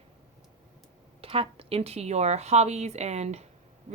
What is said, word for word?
tap into your hobbies and